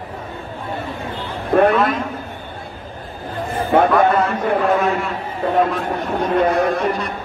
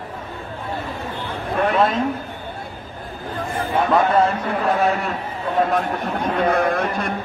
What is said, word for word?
Bapak Ansur Rawani, Komandan Kesehatan